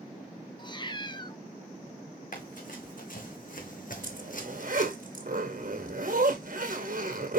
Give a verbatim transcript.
(no speech)